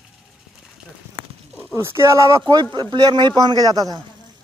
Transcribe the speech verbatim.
उसके अलावा कोई प्लेयर नहीं पहन के जाता था।